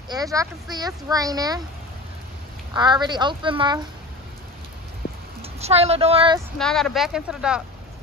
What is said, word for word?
As y'all can see, it's raining. I already opened my trailer doors. Now I gotta back into the dock.